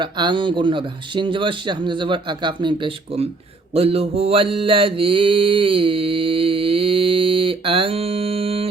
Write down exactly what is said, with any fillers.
আং গুণ হবে, শিন জবর শা হামজা জবর আ কাফ মিম পেশ কুম। কুল হুয়াল্লাযী আং